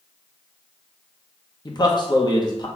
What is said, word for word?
He puffed slowly at his pipe.